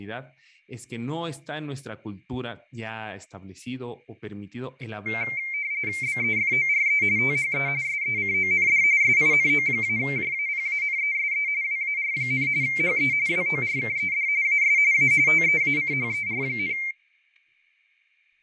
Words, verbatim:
es que no está en nuestra cultura ya establecido o permitido el hablar precisamente de nuestras, eh, de todo aquello que nos mueve. Y, y, creo, y quiero corregir aquí, principalmente aquello que nos duele.